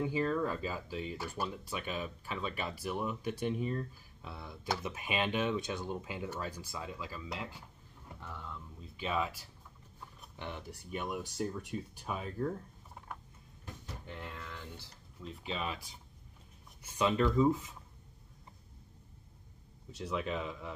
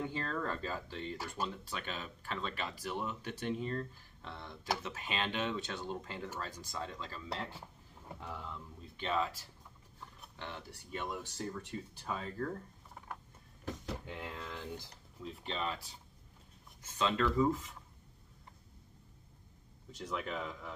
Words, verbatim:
in here. I've got the, there's one that's like a, kind of like Godzilla that's in here. Uh, the, the Panda, which has a little panda that rides inside it like a mech. Um, we've got uh, this yellow saber-toothed tiger. And we've got Thunderhoof, which is like a, a